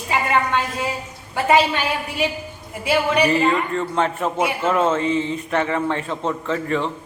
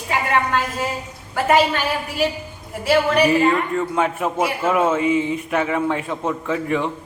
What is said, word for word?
ઇન્સ્ટાગ્રામમાં છે બધાયમાં એ દિલીપ દેવ વડોદરા યુટ્યુબમાં સપોર્ટ કરો, ઈ ઇન્સ્ટાગ્રામમાં સપોર્ટ કરજો.